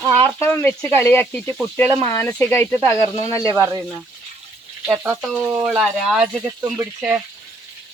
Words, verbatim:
ആർത്തവം വെച്ച് കളിയാക്കിയിട്ട് കുട്ടികൾ മാനസികമായിട്ട് തകർന്നു എന്നല്ലേ പറയുന്നത്. എത്രത്തോളം അരാജകത്വം പിടിച്ച